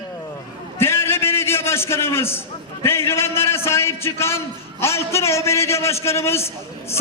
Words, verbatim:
Değerli belediye başkanımız, pehlivanlara sahip çıkan Altınoğlu Belediye Başkanımız